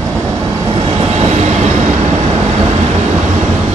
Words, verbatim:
(no speech)